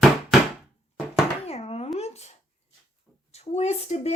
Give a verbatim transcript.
and twist a bit